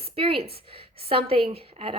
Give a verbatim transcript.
experience something at